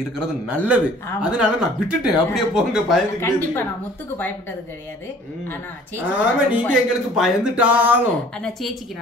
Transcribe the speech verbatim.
இருக்கிறது நல்லது. அதனால நான் விட்டுட்டேன். அப்படியே போங்க, பயந்து. கண்டிப்பா நான் முத்துக்கு பயப்பட்டது கிடையாது. ஆனா சேச்சி, ஆமா நீங்க எங்களுக்கு பயந்துட்டாலும் ஆனா சேச்சிக்கு